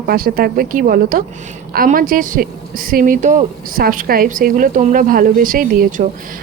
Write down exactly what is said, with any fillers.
পাশে থাকবে। কি বলো তো, আমার যে সীমিত সাবস্ক্রাইব সেইগুলো তোমরা ভালোবেসেই দিয়েছো,